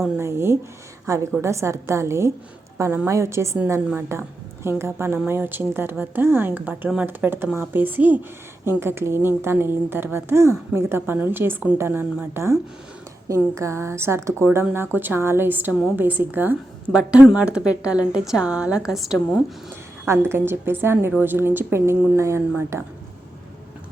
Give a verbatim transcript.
ఉన్నాయి, అవి కూడా సర్దాలి. పనమ్మాయి వచ్చేసిందనమాట. ఇంకా పనమ్మాయి వచ్చిన తర్వాత ఇంకా బట్టలు మడత పెడతాం ఆపేసి ఇంకా క్లీనింగ్ తను వెళ్ళిన తర్వాత మిగతా పనులు చేసుకుంటానన్నమాట. ఇంకా సర్దుకోవడం నాకు చాలా ఇష్టము. బేసిక్గా బట్టలు మడత పెట్టాలంటే చాలా కష్టము. అందుకని చెప్పేసి అన్ని రోజుల నుంచి పెండింగ్ ఉన్నాయన్నమాట.